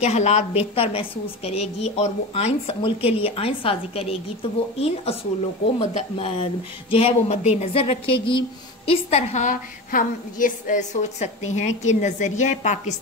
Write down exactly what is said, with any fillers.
के हालात बेहतर महसूस करेगी और वो आइन मुल्क के लिए आइन साजी करेगी, तो वो इन असूलों को मद, म, जो है वो मद्देनजर रखेगी। इस तरह हम ये सोच सकते हैं कि नजरिया पाकिस्तान